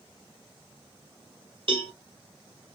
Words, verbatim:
(no speech)